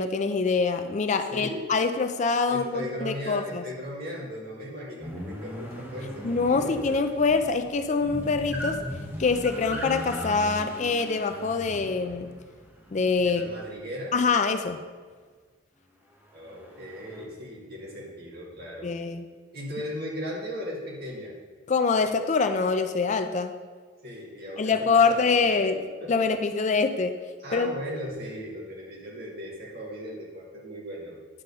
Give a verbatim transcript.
no tienes idea. Mira, él ha destrozado un Estoy montón de bromeando, estoy cosas. bromeando, no me imagino que tengan mucha fuerza. No, sí tienen fuerza. Es que son perritos que se crean para cazar eh, debajo de, ¿De las de... madrigueras? Ajá, eso. Ok, sí, tiene sentido, claro. Eh, ¿Y tú eres muy grande o eres pequeña? como de estatura, no, yo soy alta. Sí, y El aún así te cuesta. deporte, los beneficios de este. Ah, Pero bueno, sí, los beneficios de, de ese hobby del deporte es muy bueno.